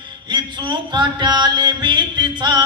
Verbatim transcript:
इचू काट्याले बीतीचा